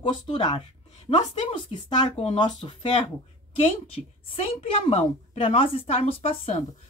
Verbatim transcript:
costurar. Nós temos que estar com o nosso ferro quente sempre à mão, para nós estarmos passando.